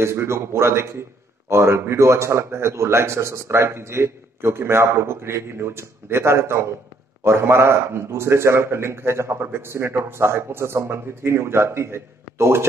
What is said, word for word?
इस वीडियो को पूरा देखिए और वीडियो अच्छा लगता है तो लाइक से सब्सक्राइब कीजिए, क्योंकि मैं आप लोगों के लिए ही न्यूज देता रहता हूं। और हमारा दूसरे चैनल का लिंक है जहां पर वैक्सीनेटर और सहायकों से संबंधित ही न्यूज आती है, तो उस